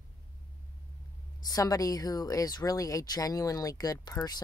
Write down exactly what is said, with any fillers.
somebody who is really a genuinely good person.